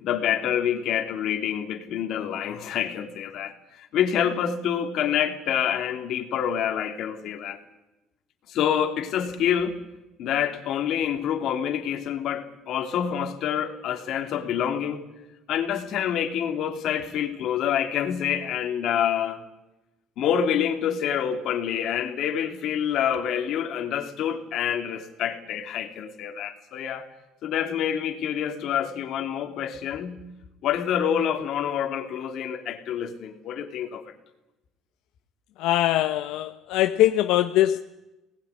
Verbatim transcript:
the better we get reading between the lines. I can say that, which help us to connect uh, and deeper well. I can say that. So it's a skill that only improve communication but also foster a sense of belonging. Understand making both sides feel closer. I can say and. Uh, more willing to share openly, and they will feel uh, valued, understood and respected. I can say that. So yeah, so that's made me curious to ask you one more question. What is the role of non-verbal clues in active listening? What do you think of it? Uh, I think about this